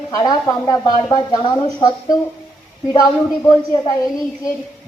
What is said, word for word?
খারাপ আমরা বারবার জানানো সত্ত্বেও পিডব্লিউডি বলছে এটা এনএইচের